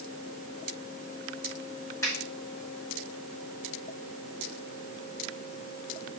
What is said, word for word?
(no speech)